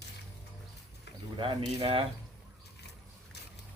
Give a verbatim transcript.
มาดูด้านนี้นะ